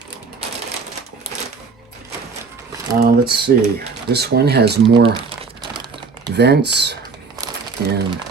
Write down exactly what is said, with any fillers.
Uh, let's see. This one has more vents and